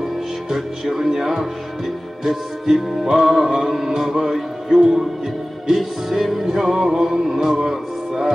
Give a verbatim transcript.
Черняшки для Степанова Юрки и Семенова